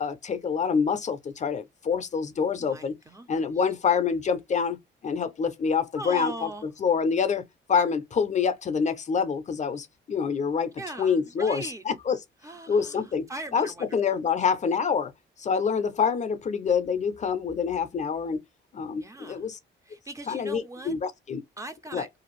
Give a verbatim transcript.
uh, take a lot of muscle to try to force those doors My open. And one gosh. fireman jumped down and helped lift me off the ground, off the Oh, floor, and the other fireman pulled me up to the next level because I was, you know, you're right yeah, between floors. right. It was it was something. I Firemen are was stuck in there wonderful. about half an hour. So I learned the firemen are pretty good. They do come within a half an hour, and um, it Yeah. was it's Because you kind of know neat to what? be rescued. I've got What?